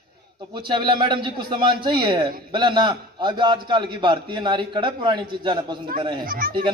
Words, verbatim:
तो पूछा बोला मैडम जी कुछ सामान चाहिए है? बोला ना, अब आजकल की भारतीय नारी कड़े पुरानी चीजें पसंद करे हैं, ठीक है।